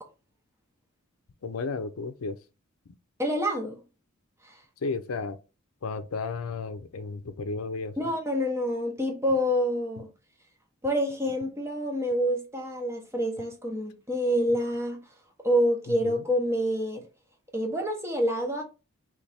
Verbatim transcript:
Como helado, tú decías. El helado. Sí, o sea, cuando estás en tu periodo y eso. No, no, no, no. Tipo, por ejemplo, me gustan las fresas con Nutella o quiero Ujú. comer, eh, bueno, sí, helado